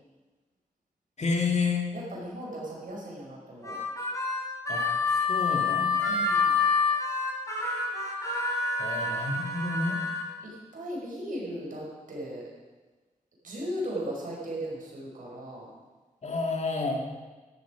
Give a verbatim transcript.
へえ。やっぱ日本で遊びやすいんやなって思う。あ、そうなんだ。うん。ああ、なるほどね。一杯ビールだってじゅうドルは最低でもするから、ああ。